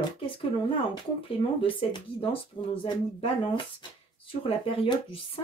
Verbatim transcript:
Alors, qu'est-ce que l'on a en complément de cette guidance pour nos amis Balance sur la période du cinq